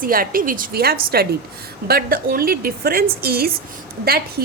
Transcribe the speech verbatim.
C R T which we have studied. But the only difference is that he